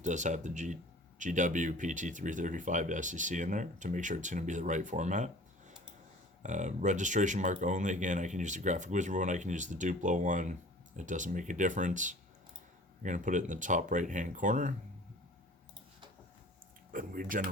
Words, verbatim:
does have the G, G W P T three thirty-five S E C in there to make sure it's going to be the right format. Uh, registration mark only. Again, I can use the Graphic Wizard one. I can use the Duplo one. It doesn't make a difference. I'm going to put it in the top right hand corner. And we generate